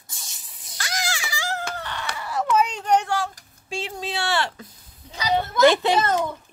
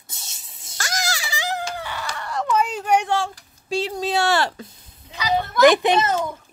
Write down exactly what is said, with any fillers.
Ah, why are you guys all beating me up? Because we won't they think. Go.